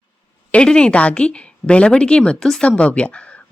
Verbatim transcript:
ಎರಡನೇದಾಗಿ ಬೆಳವಣಿಗೆ ಮತ್ತು ಸಂಭಾವ್ಯ.